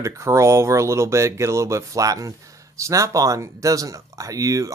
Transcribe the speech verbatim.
to curl over a little bit, get a little bit flattened. Snap-on doesn't, you